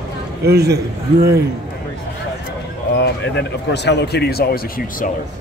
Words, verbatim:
It was great. Um, and then, of course, Hello Kitty is always a huge seller.